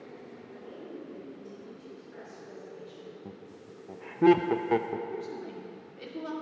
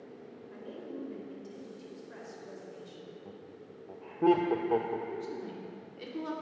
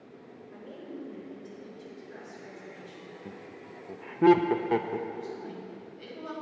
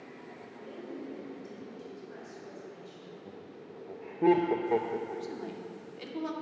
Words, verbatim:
Listo.